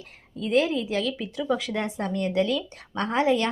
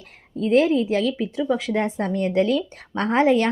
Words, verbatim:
ಇದೇ ರೀತಿಯಾಗಿ ಪಿತೃಪಕ್ಷದ ಸಮಯದಲ್ಲಿ ಮಹಾಲಯ